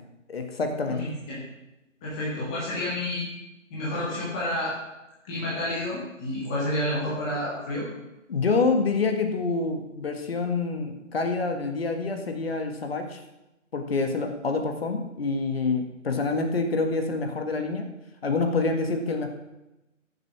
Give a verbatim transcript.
Exactamente. Bien, perfecto. ¿Cuál sería mi, mi mejor opción para clima cálido y cuál sería la mejor para frío? Yo diría que tu versión cálida del día a día sería el Savage, porque es el Eau de Parfum y personalmente creo que es el mejor de la línea. Algunos podrían decir que el mejor.